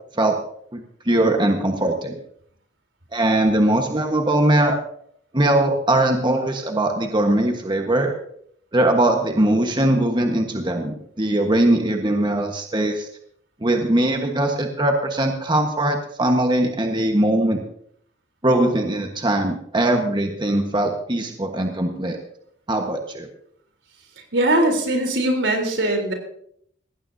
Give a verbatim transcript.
felt pure and comforting. And the most memorable meal, meal aren't always about the gourmet flavor. They're about the emotion woven into them. The rainy evening meal stays with me because it represents comfort, family, and a moment frozen in a time everything felt peaceful and complete. How about you? Yeah, since you mentioned